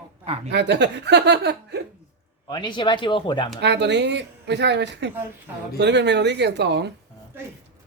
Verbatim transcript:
อ่านี่ อ่าเจอ อ๋อนี่ใช่ไหมที่ว่าหัวดำอ่ะ อ่าตัวนี้ไม่ใช่ไม่ใช่ตัวนี้เป็นเมโลดี้เกรดสอง